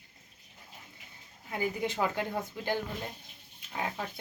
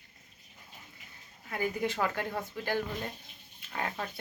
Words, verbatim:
আর এদিকে সরকারি হসপিটাল বলে আয়া খরচা